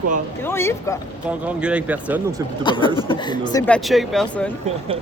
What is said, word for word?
Quoi. Ils ont vivre quoi. Pas encore engueulé avec personne, donc c'est plutôt pas mal. Je trouve qu'on... C'est battu avec personne.